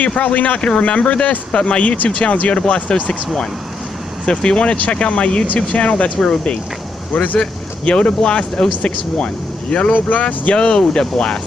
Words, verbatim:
You're probably not going to remember this, but my YouTube channel is Yoda Blast oh six one. So if you want to check out my YouTube channel, that's where it would be. What is it? Yoda Blast oh six one. Yellow Blast? Yoda Blast.